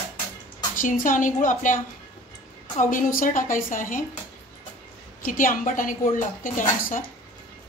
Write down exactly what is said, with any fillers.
चिंच आणि गूळ आपल्या आवडीनुसार टाकायचं आहे, किती आंबट आणि गोड लागते त्यानुसार.